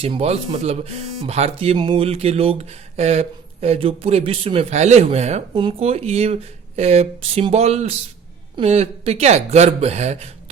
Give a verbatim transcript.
Symbols मतलब भारतीय मूल के लोग जो पूरे विश्व में फैले हुए हैं उनको ये सिम्बॉल्स पे क्या गर्व है।